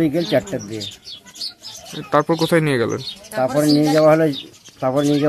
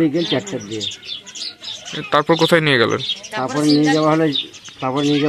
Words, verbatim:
বিকেল চারটার দিয়ে। তারপর কোথায় নিয়ে গেলেন? তারপর নিয়ে যাওয়া হলো তারপর নিয়ে